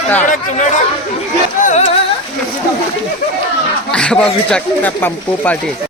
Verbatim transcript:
Apa bijak kita pampu padi.